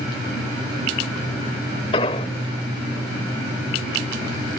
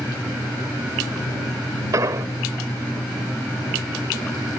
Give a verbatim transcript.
(no speech)